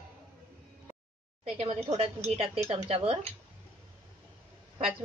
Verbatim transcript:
त्याच्यामध्ये थोडा घी टाकते चमचाभर. पाच